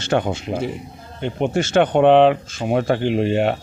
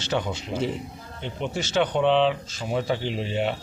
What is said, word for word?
প্রতিষ্ঠা করছিলাম এই প্রতিষ্ঠা করার সময়টাকে লইয়া